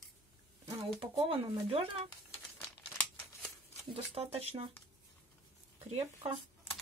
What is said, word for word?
Упаковано надежно, достаточно крепко.